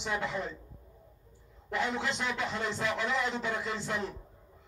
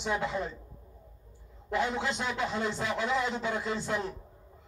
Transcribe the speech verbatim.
soo baxday waxaanu ka soo baxnay saacadaadu barakaysan